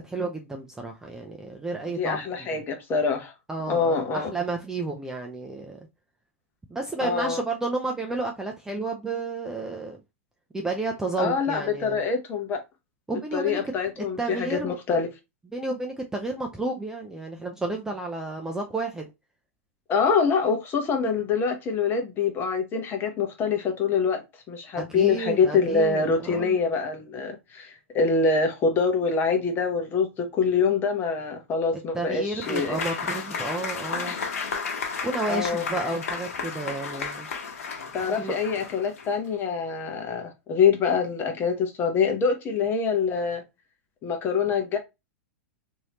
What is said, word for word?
كانت حلوة جدا بصراحة، يعني غير أي دي طعم احلى تاني. حاجة بصراحة. اه اه اه أحلى ما فيهم يعني. بس ما يمنعش اه برضه إن هما بيعملوا أكلات حلوة ب... بيبقى ليها تذوق اه لا، يعني. بطريقتهم بقى، وبيني بالطريقة وبينك الت- بتاعتهم في حاجات التغيير مختلفة. بيني وبينك التغيير مطلوب، يعني يعني احنا مش هنفضل على مذاق واحد. اه لا، وخصوصا ان دلوقتي الولاد بيبقوا عايزين حاجات مختلفة طول الوقت، مش حابين أكيد الحاجات أكيد اه. الروتينية بقى، ال- الخضار والعادي ده والرز كل يوم ده، ما خلاص ما التغيير بقاش. بيبقى مطلوب اه اه. ونواشف اه بقى وحاجات كده يعني. تعرفي هم- اي اكلات تانية غير بقى الاكلات السعودية؟ دقتي اللي هي المكرونة الجاهزة؟